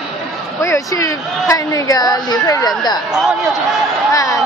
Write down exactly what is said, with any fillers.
我有去拍那个李慧仁的。哦，你有去拍？哎。